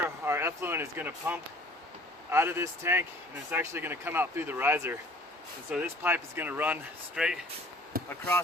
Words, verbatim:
Our effluent is going to pump out of this tank, and it's actually going to come out through the riser. And so this pipe is going to run straight across